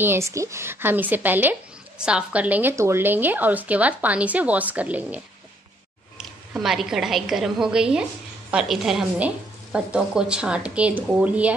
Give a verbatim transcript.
है इसकी, हम इसे पहले साफ कर लेंगे, तोड़ लेंगे और उसके बाद पानी से वॉश कर लेंगे। हमारी कढ़ाई गर्म हो गई है और इधर हमने पत्तों को छांट के धो लिया